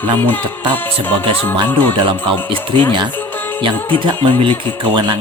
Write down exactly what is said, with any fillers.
namun tetap sebagai semando dalam kaum istrinya yang tidak memiliki kewenangan